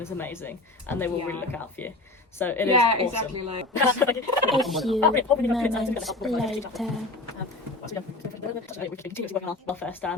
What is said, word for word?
It was amazing, and they will yeah. really look out for you. So it yeah, is awesome. Exactly like. A few moments later. We can continue to work on our welfare stand.